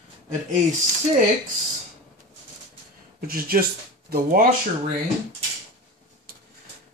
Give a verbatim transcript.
an A six, which is just the washer ring.